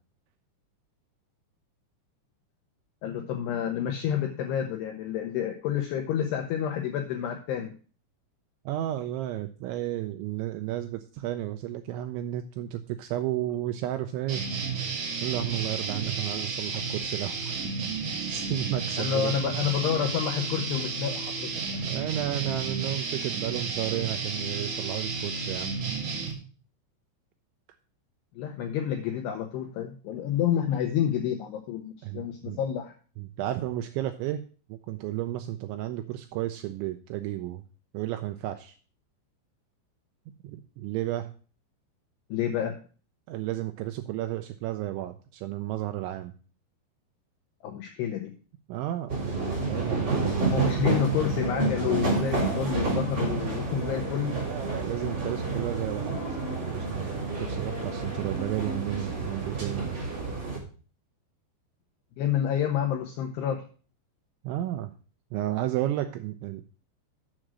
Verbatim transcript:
قال له طب ما نمشيها بالتبادل، يعني اللي اللي كل شويه كل ساعتين واحد يبدل مع التاني. اه والله تلاقي ال- الناس بتتخانق وتقول لك يا عم النت وانتوا بتكسبوا ومش عارف ايه. قول له يا عم الله يرضى عنك انا عايز اصلح الكرسي ده. قال المكسب له انا ب... دلوقتي. انا بدور اصلح الكرسي ومش لاقي حضرتك. انا انا عامل لهم تيكت بقالهم شهرين عشان يصلحوا لي الكرسي يا عم. لا احنا نجيب لك جديد على طول، طيب قال لهم احنا عايزين جديد على طول، مش مش نصلح. انت عارف المشكله في ايه؟ ممكن تقول لهم مثلا طب انا عندي كرسي كويس في البيت اجيبه، يقول لك ما ينفعش. ليه بقى؟ ليه بقى؟ لازم الكراسي كلها تبقى شكلها زي بعض عشان المظهر العام. او مشكله دي. اه. هو مش ليه إن كرسي معاه قال له زي الفل وظهر ويكون زي الفل. لازم الكراسي كلها زي بعض. الكرسي ده بتاع السنتر ده جاي من من بريطانيا. جاي من ايام ما عملوا السنترال. اه. يعني عايز اقول لك إن-